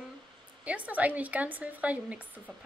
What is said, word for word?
ist das eigentlich ganz hilfreich, um nichts zu verpassen.